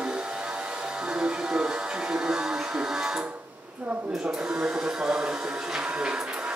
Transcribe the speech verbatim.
Wydaje mi się teraz ciszej godzin niż kiedyś. No, podejrzewam, że jako rozmawiamy, że to się nie dzieje.